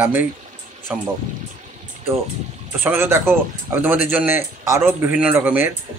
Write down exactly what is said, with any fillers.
আমি সম্ভব। তো তো সঙ্গে সঙ্গে দেখো আমি তোমাদের জন্য আরও বিভিন্ন রকমের